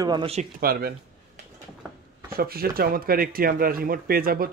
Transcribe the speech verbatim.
বানানো শিখতে পারবেন। সবশেষে চমৎকার একটি আমরা রিমোট পেয়ে যাব।